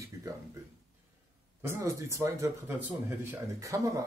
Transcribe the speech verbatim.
gegangen bin. Das sind also die zwei Interpretationen. Hätte ich eine Kamera